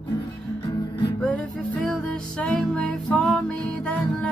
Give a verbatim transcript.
But if you feel the same way for me, then let